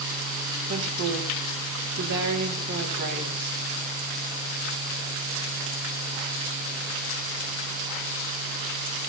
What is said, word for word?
That's cool. The variance from a crate.